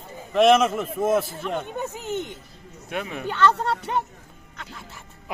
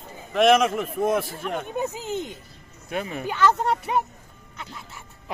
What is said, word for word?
Dayanıklı, soğuğa sıcağı. Değil mi? Bir ağzına atla.